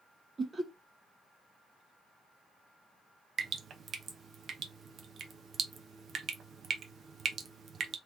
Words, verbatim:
(no speech)